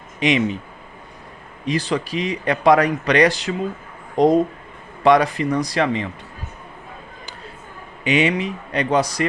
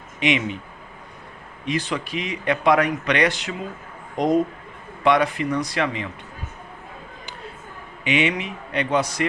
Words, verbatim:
M. Isso aqui é para empréstimo ou para financiamento. M é igual a C